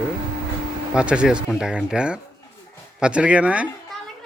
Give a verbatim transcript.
పచ్చడి చేసుకుంటాకంటే పచ్చడికేనా